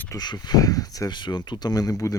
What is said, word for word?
то щоб це все. Тут ми не будемо